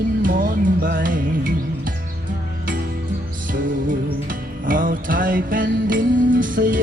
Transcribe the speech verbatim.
món bayสู่อ่าวไทยแผ่นดินสยาม